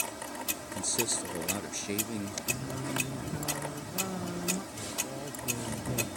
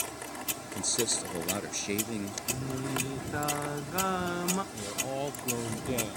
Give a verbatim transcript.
consists of a lot of shaving. We're all grown dead.